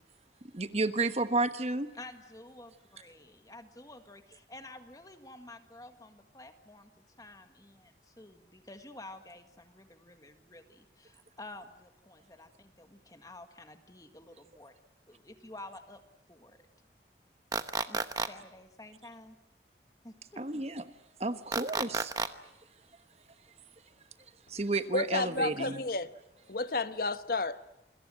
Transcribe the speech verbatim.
You, you agree for part two? I do agree. I do agree. And I really want my girls on the platform to chime in too, because you all gave some really, really, really uh, good points that I think that we can all kind of dig a little more into, if you all are up for it. Next Saturday, same time. Oh yeah, of course. See, we're, we're What time y'all come elevating. in? What time do y'all start?